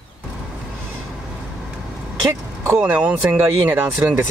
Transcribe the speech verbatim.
結構ね、温泉がいい値段するんですよ。